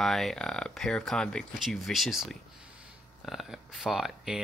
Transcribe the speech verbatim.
uh, pair of convicts which he viciously uh, fought. And